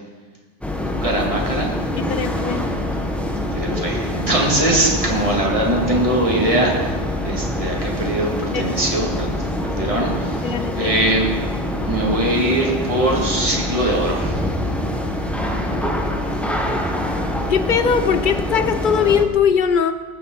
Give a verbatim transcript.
cara a cara. Entonces, como la verdad no tengo idea este, a qué periodo perteneció Calderón, eh, me voy a ir por Siglo de Oro. ¿Qué pedo? ¿Por qué sacas todo bien tú y yo no?